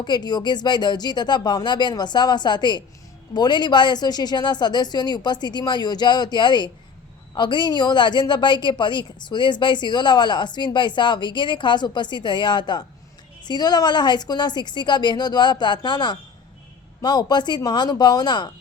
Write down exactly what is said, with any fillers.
Advocate યોગેશભાઈ દરજી તથા ભાવનાબેન વસાવા સાથે બોડેલી બાર એસોસિએશનના સદસ્યોની ઉપસ્થિતિમાં યોજાયો, ત્યારે અગ્રણીઓ રાજેન્દ્રભાઈ કે પરીખ, સુરેશભાઈ સિરોલાવાલા, અશ્વિનભાઈ શાહ વગેરે ખાસ ઉપસ્થિત રહ્યા હતા। સિરોલાવાલા હાઈસ્કૂલના શિક્ષિકા બહેનો દ્વારા પ્રાર્થનામાં ઉપસ્થિત મહાનુભાવોના